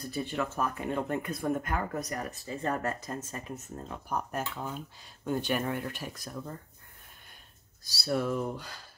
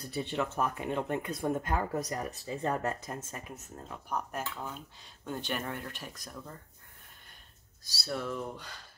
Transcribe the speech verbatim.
a digital clock, and it'll blink, because when the power goes out, it stays out about ten seconds, and then it'll pop back on when the generator takes over. So